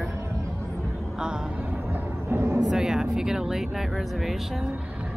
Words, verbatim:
Um, so yeah, if you get a late night reservation,